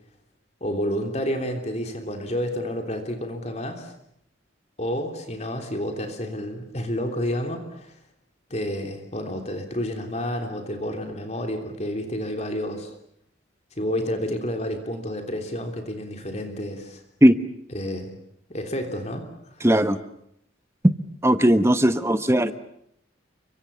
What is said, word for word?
o voluntariamente dicen, bueno, yo esto no lo practico nunca más, o si no, si vos te haces el, el loco, digamos, te, bueno, o te destruyen las manos o te borran la memoria, porque viste que hay varios, si vos viste la película, hay varios puntos de presión que tienen diferentes Sí, eh, efectos, ¿no? claro. Ok, entonces, o sea,